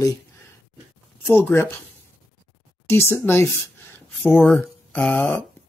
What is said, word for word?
full grip, decent knife for uh,